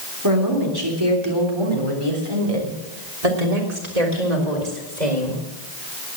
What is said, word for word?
For a moment she feared the old woman would be offended, but the next there came a voice saying,